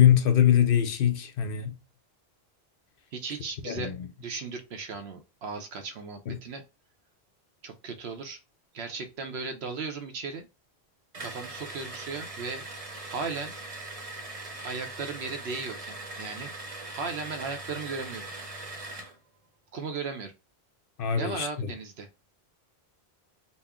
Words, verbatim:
Oyun tadı bile değişik. Hani Hiç hiç bize yani düşündürtme şu an o ağız kaçma muhabbetine. Çok kötü olur. Gerçekten böyle dalıyorum içeri. Kafamı sokuyorum suya ve halen ayaklarım yere değiyorken yani halen ben ayaklarımı göremiyorum. Kumu göremiyorum. abi Ne var abi işte denizde?